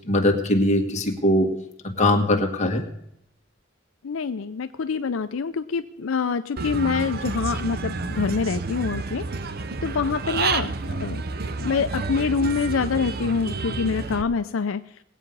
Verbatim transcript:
मदद के लिए किसी को अ, काम पर रखा है? नहीं, नहीं, मैं खुद ही बनाती हूँ क्योंकि अ, चूँकि मैं जहाँ मतलब घर में रहती हूँ अपने, तो वहाँ पे ना अ, मैं अपने रूम में ज़्यादा रहती हूँ क्योंकि मेरा काम ऐसा है।